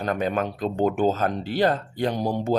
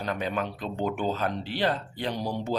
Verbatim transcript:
Karena memang kebodohan dia yang membuat